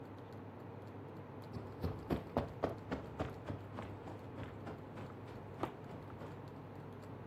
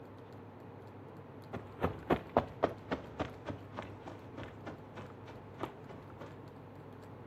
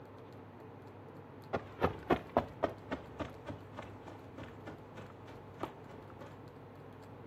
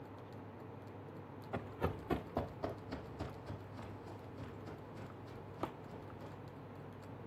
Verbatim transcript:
(no speech)